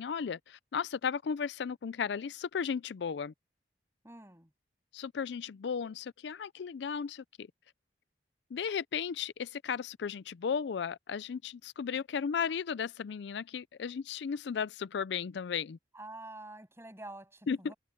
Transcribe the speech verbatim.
Olha, nossa, eu estava conversando com um cara ali super gente boa. Hum. Super gente boa, não sei o quê, ai que legal, não sei o quê. De repente, esse cara super gente boa, a gente descobriu que era o marido dessa menina que a gente tinha se dado super bem também. Ai, que legal, tipo, vo